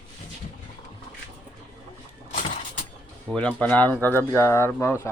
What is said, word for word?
Ulam pa namin kagabi, karma,